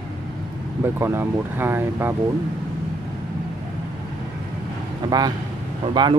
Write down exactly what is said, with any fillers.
Bây còn là một hai ba bốn ba, còn ba nữa.